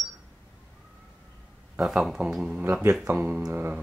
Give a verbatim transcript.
phòng phòng làm việc, phòng